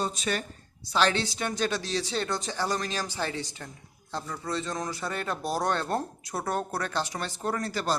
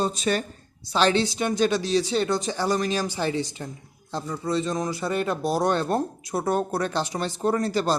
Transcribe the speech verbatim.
হচ্ছে side stand যেটা দিয়েছে এটা হচ্ছে অ্যালুমিনিয়াম সাইড স্ট্যান্ড। আপনার প্রয়োজন অনুসারে এটা বড় এবং ছোট করে কাস্টমাইজ করে নিতে পারবেন।